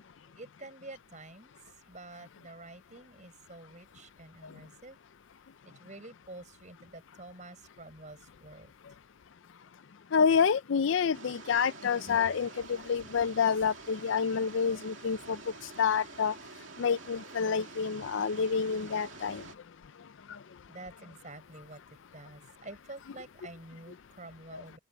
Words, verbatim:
It can be at times, but the writing is so rich and immersive. It really pulls you into the Thomas Cromwell's world. I agree. The characters are incredibly well developed. I'm always looking for books that uh, make me feel like I'm uh, living in that time. That's exactly what it does. I felt like I knew Cromwell